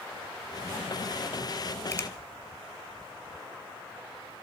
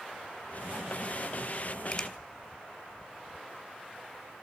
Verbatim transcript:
(no speech)